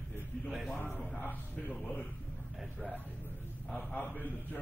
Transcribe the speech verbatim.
If you don't find them, I'll still load. That's right. I've, I've been to church.